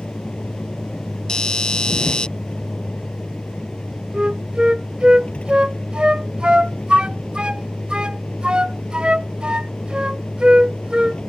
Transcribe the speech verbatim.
(no speech)